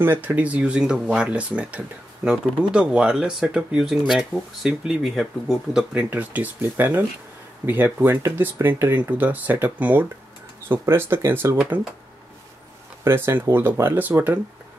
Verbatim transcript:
method is using the wireless method. Now to do the wireless setup using MacBook, simply we have to go to the printer's display panel. We have to enter this printer into the setup mode. So press the cancel button, press and hold the wireless button.